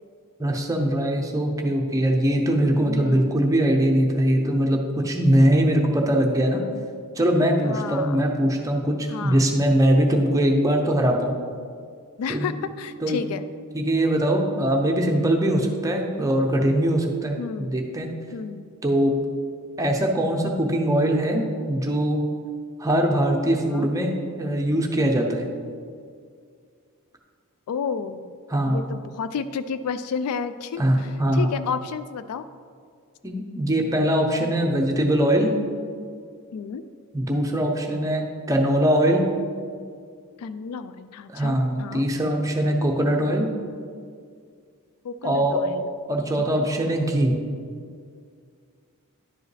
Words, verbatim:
रसम rice, okay okay यार, ये तो मेरे को मतलब बिल्कुल भी आइडिया नहीं था, ये तो मतलब कुछ नया ही मेरे को पता लग गया ना। चलो मैं पूछता हूँ, मैं हाँ पूछता हूँ कुछ हाँ। जिसमें मैं भी तुमको एक बार तो हरा पाऊँ। तो तो ठीक है। ठीक है, ये बताओ, मे भी सिंपल भी हो सकता है और कठिन भी हो सकता है, हम्म देखते हैं। हम्म तो ऐसा कौन सा कुकिंग ऑयल है जो हर भारतीय फूड हाँ। में यूज किया जाता है? ओ, ये तो हाँ बहुत ही ट्रिकी क्वेश्चन है कि हाँ ठीक है, हाँ। ऑप्शंस बताओ। ये पहला ऑप्शन है वेजिटेबल ऑयल। हम्म दूसरा ऑप्शन है कैनोला ऑयल। कनला ऑयल, अच्छा। हाँ, हाँ। तीसरा ऑप्शन है कोकोनट ऑयल। कोकोनट और ऑयल। और चौथा ठीक है। ऑप्शन है घी।